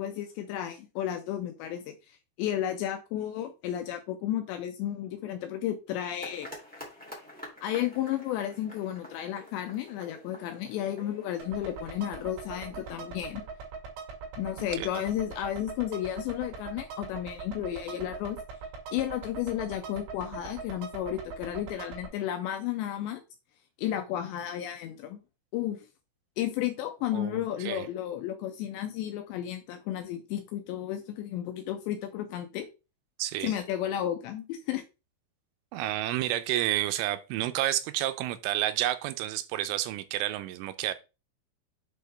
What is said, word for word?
así es que trae, o las dos me parece. Y el hallaco, el hallaco como tal es muy diferente porque trae, hay algunos lugares en que, bueno, trae la carne, el hallaco de carne, y hay algunos lugares donde le ponen arroz adentro también. No sé, yo a veces, a veces conseguía solo de carne o también incluía ahí el arroz. Y el otro que es el hallaco de cuajada, que era mi favorito, que era literalmente la masa nada más y la cuajada ahí adentro. Uf. Y frito, cuando uno okay. lo, lo, lo, lo cocina así, lo calienta con aceitico y todo esto, que es un poquito frito crocante, sí. Se me hacía agua la boca. Oh, mira que, o sea, nunca había escuchado como tal hallaco, entonces por eso asumí que era lo mismo que